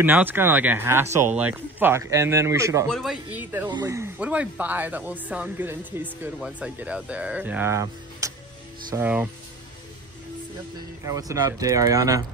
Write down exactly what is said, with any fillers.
Now it's kind of like a hassle, like fuck. And then we like, should all... What do I eat that will like, what do I buy that will sound good and taste good once I get out there? Yeah. So. What's the update? Yeah, what's an update, Ariana?